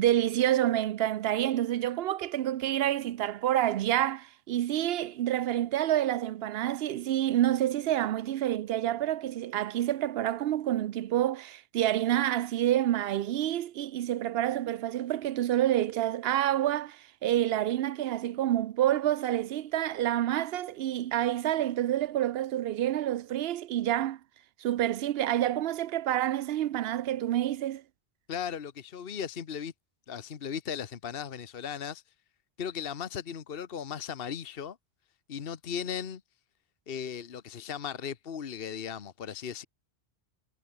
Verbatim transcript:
Delicioso, me encantaría. Entonces yo como que tengo que ir a visitar por allá. Y sí, referente a lo de las empanadas, sí, sí, no sé si será muy diferente allá, pero que sí, aquí se prepara como con un tipo de harina así de maíz y, y se prepara súper fácil porque tú solo le echas agua, eh, la harina que es así como un polvo, salecita, la amasas y ahí sale. Entonces le colocas tu relleno, los fríes y ya, súper simple. Allá cómo se preparan esas empanadas que tú me dices. Claro, lo que yo vi a simple vis- a simple vista de las empanadas venezolanas, creo que la masa tiene un color como más amarillo y no tienen eh, lo que se llama repulgue, digamos, por así decirlo.